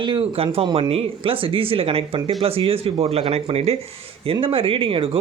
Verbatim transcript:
value confirm பண்ணி plus டிசியில் connect பண்ணிட்டு plus USB போர்ட்டில் கனெக்ட் பண்ணிவிட்டு எந்த மாதிரி ரீடிங் எடுக்கும்